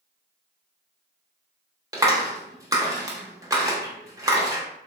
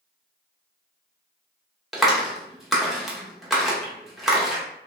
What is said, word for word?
(no speech)